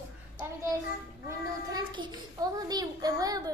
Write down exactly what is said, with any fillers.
That means window tenth can also be available.